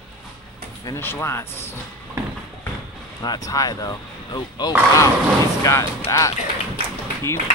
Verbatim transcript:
Finished last. Not tie though. Oh, oh wow, he's got that. He